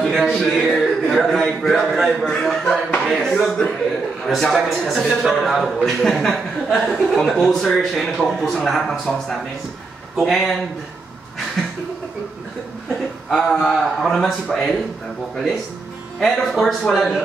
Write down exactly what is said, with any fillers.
Here, grab driver. Grab driver. Yes. Respect has been thrown out of window. Composer, siya yung nag-compose ng lahat ng songs namin. And uh, ako naman si Pael, the vocalist. And of course, wala